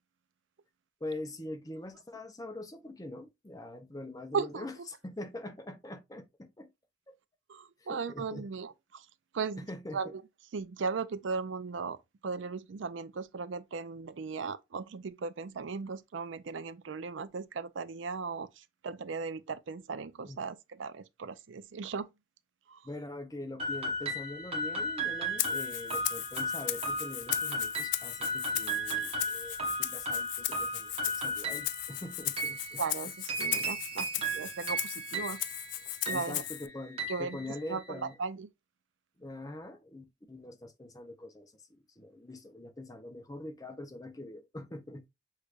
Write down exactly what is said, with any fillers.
Pues si el clima está sabroso, ¿por qué no? Ya el problema es de los demás. Ay, madre mía. Pues realmente, sí, ya veo que todo el mundo puede leer mis pensamientos, creo que tendría otro tipo de pensamientos que no me metieran en problemas, descartaría o trataría de evitar pensar en cosas graves, por así decirlo. Bueno, que lo pien- pensándolo bien, Melanie, eh, de pronto el saber que te leen los pensamientos hace que tú eh, tengas hábitos de pensamientos saludables. Claro, eso sí, mira, así es algo positivo. Imagínate Exacto, te pone, que te ver pone que se va por la alerta. calle. Ajá, y, y no estás pensando cosas así, sino, listo, voy a pensar lo mejor de cada persona que veo.